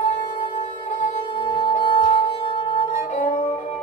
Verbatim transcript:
(no speech)